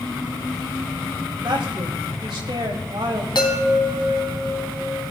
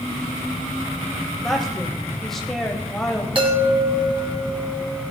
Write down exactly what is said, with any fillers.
Left it, he stared wildly.